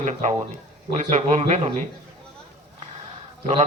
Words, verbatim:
বললেন না উনি পরিচয় বলবেন উনি।